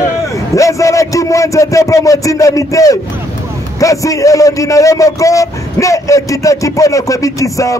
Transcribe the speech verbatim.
Yazalaki mwanzete po motinda mite. Kasi elongi na ye moko ne ekitaki pona kobikisa